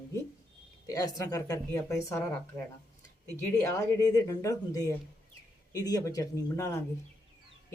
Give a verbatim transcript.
ਹੈਗੀ। ਤੇ ਇਸ ਤਰ੍ਹਾਂ ਕਰ ਕਰਕੇ ਆਪਾਂ ਇਹ ਸਾਰਾ ਰੱਖ ਲੈਣਾ। ਤੇ ਜਿਹੜੇ ਆ ਜਿਹੜੇ ਇਹਦੇ ਡੰਡਲ ਹੁੰਦੇ ਆ, ਇਹਦੀ ਆਪਾਂ ਚਟਨੀ ਬਣਾ ਲਾਂਗੇ।